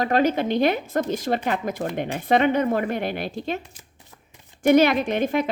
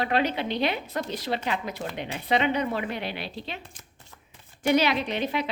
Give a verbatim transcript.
Control नहीं करनी है, सब ईश्वर के हाथ में छोड़ देना है, सरेंडर मोड में रहना है। ठीक है, चलिए आगे क्लेरिफाई